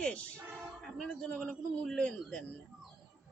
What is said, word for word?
শেষ, আপনারা জনগণের কোনো মূল্যায়ন দেন না।